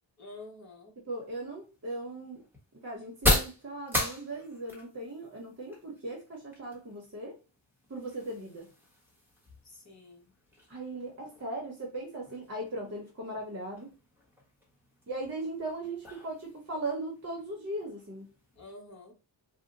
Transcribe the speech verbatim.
Uhum. Tipo, eu não, eu, cara, a gente se, sei lá, duas vezes, eu não tenho, eu não tenho por que ficar chateada com você por você ter vida. Sim. Aí ele, é sério, você pensa assim? Aí pronto, ele ficou maravilhado. E aí desde então a gente ficou, tipo, falando todos os dias, assim. Uhum.